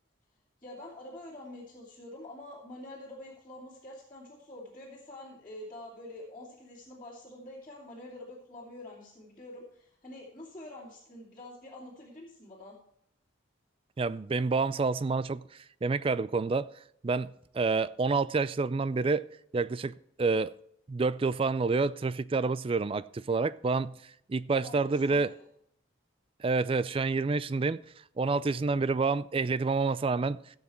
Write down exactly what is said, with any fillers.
Ya ben araba öğrenmeye çalışıyorum ama manuel arabayı kullanması gerçekten çok zor duruyor ve sen e, daha böyle on sekiz yaşının başlarındayken manuel araba kullanmayı öğrenmiştin biliyorum. Hani nasıl öğrenmiştin? Biraz bir anlatabilir misin bana? Ya benim babam sağ olsun bana çok emek verdi bu konuda. Ben e, on altı yaşlarımdan beri yaklaşık e, dört yıl falan oluyor. Trafikte araba sürüyorum aktif olarak. Babam ilk Aa, başlarda bile güzel. evet evet şu an yirmi yaşındayım. on altı yaşından beri babam ehliyetim olmamasına rağmen